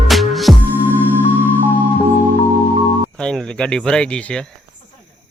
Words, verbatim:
finally ગાડી ભરાઈ ગઈ છે